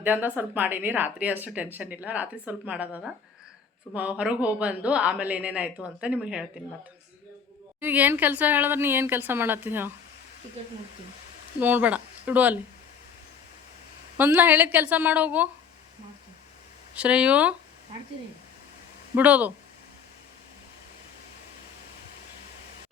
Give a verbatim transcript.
ಮಧ್ಯಾಹ್ನ ಸ್ವಲ್ಪ ಮಾಡೀನಿ, ರಾತ್ರಿ ಅಷ್ಟು ಟೆನ್ಷನ್ ಇಲ್ಲ. ರಾತ್ರಿ ಸ್ವಲ್ಪ ಮಾಡೋದದ. ಸುಮ್ಮ ಹೊರಗೆ ಹೋಗಿ ಬಂದು ಆಮೇಲೆ ಏನೇನಾಯಿತು ಅಂತ ನಿಮಗೆ ಹೇಳ್ತೀನಿ. ಮತ್ತು ಈಗ ಏನು ಕೆಲಸ ಹೇಳಿದ್ರೆ ನೀ ಏನು ಕೆಲಸ ಮಾಡತ್ತಿದ್ಯ? ನೋಡ್ಬೇಡ, ಇಡು ಅಲ್ಲಿ. ಒಂದು ನಾ ಹೇಳಿದ ಕೆಲಸ ಮಾಡೋಗು ಶ್ರೇಯು, ಬಿಡೋದು.